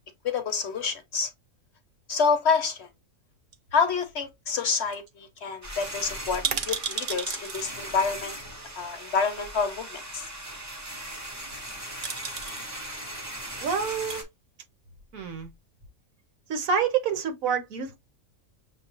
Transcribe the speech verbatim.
equitable solutions. So, question: how do you think society can better support youth leaders in these environment, uh, environmental movements? Well, hmm. Society can support youth